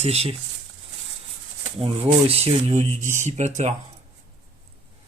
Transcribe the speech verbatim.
séché. On le voit aussi au niveau du dissipateur.